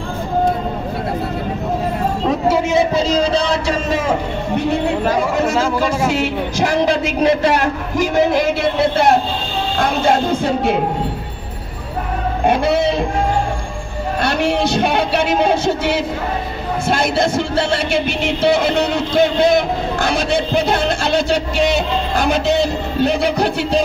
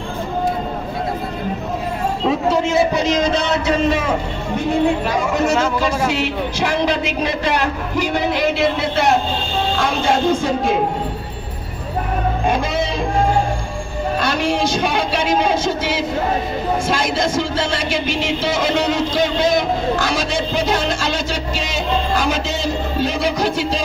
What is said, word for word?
উত্তরীয় পরিয়ে দেওয়ার জন্য অনুরোধ করছি সাংবাদিক নেতা হিউম্যান এইডের নেতা আমজাদ হোসেনকে এবং আমি সহকারী মহাসচিব সাইদা সুলতানাকে বিনীত অনুরোধ করব আমাদের প্রধান আলোচককে আমাদের লোগো খচিত